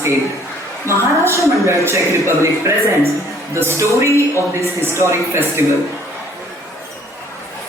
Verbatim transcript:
Maharashtra Mandal Czech Republic presents the story of this historic festival.